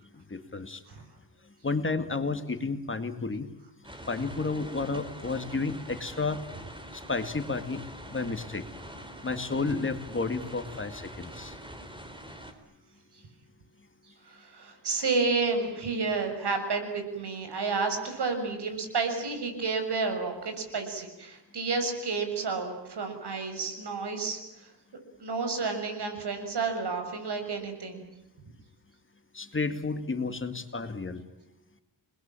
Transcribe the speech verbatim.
difference. One time I was eating pani puri. Pani puri was giving extra spicy pani by mistake. My soul left body for five seconds. Same here happened with me. I asked for medium spicy. He gave a rocket spicy. Tears came out from eyes, noise, nose running, and friends are laughing like anything. Street food emotions are real.